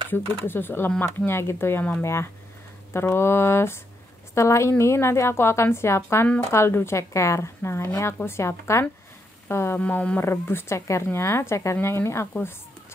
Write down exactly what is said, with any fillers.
gitu, susu lemaknya gitu ya Mam ya. Terus setelah ini nanti aku akan siapkan kaldu ceker. Nah ini aku siapkan e, mau merebus cekernya. Cekernya ini aku